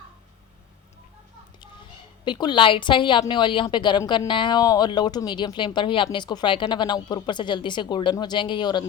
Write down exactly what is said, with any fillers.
बिल्कुल लाइट सा ही आपने ऑयल यहाँ पे गरम करना है और लो टू मीडियम फ्लेम पर ही आपने इसको फ्राई करना है, वरना ऊपर ऊपर से जल्दी से गोल्डन हो जाएंगे ये और